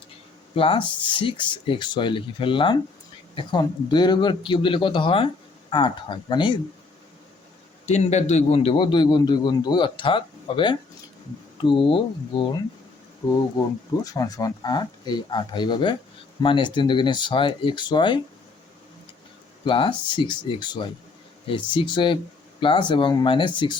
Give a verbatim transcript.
Plus six x Y লিখে ফেললাম। এখন দুইয়ের উপর কিউব দিলে কত হয়? আট হয়, মানে তিন বার দুই গুণ দেবো, দুই গুণ দুই গুণ দুই অর্থাৎ হবে টু গুণ টু গুণ টু সমান সমান আট, এই আট হয় এইভাবে। মাইনাস তিন দুগুণে ছয় x Y plus six x Y, এই সিক্স ওয়াই প্লাস এবং মাইনাস সিক্স